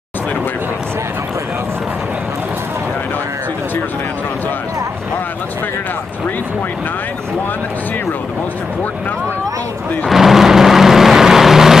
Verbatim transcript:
Stayed away from it. Yeah, I know. I can see the tears in Antron's eyes. All right, let's figure it out. three point nine one zero, the most important number in both of these.